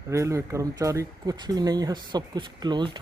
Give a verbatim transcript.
Railway कर्मचारी कुछ भी नहीं है, सब कुछ क्लोज्ड।